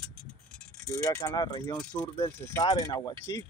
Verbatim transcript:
Yo vivo acá en la región sur del Cesar, en Aguachico.